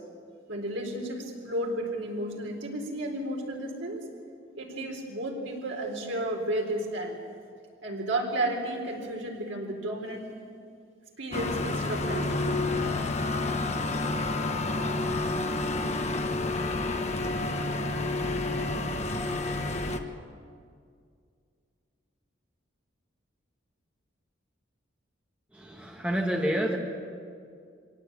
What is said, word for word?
When relationships float between emotional intimacy and emotional distance, it leaves both people unsure of where they stand. And without clarity, confusion becomes the dominant experience instead of clarity. Another layer